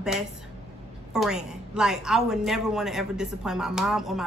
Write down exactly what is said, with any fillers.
best friend. Like, I would never want to ever disappoint my mom or my